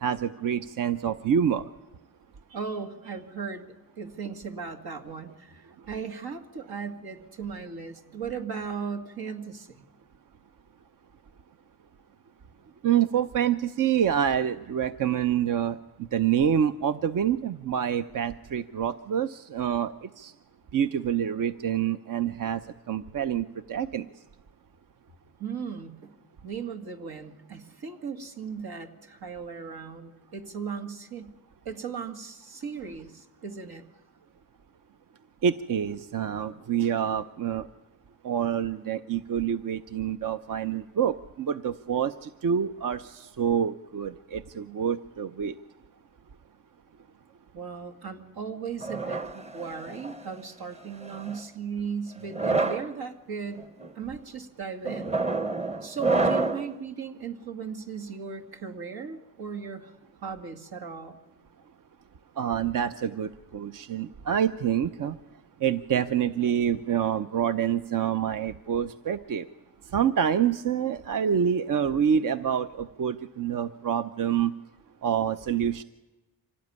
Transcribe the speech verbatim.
has a great sense of humor. Oh, I've heard good things about that one. I have to add it to my list. What about fantasy? Mm, for fantasy, I recommend uh, The Name of the Wind by Patrick Rothfuss. Uh, it's beautifully written and has a compelling protagonist. Hmm. Name of the Wind. I think I've seen that title around. It's a long se- it's a long series, isn't it? It is. Uh, we are uh, all eagerly waiting the final book, but the first two are so good. It's worth the wait. Well, I'm always a bit wary of starting long series, but if they're that good, I might just dive in. So, do you find reading influences your career or your hobbies at all? Uh, that's a good question. I think uh, it definitely uh, broadens uh, my perspective. Sometimes uh, I le- uh, read about a particular problem or solution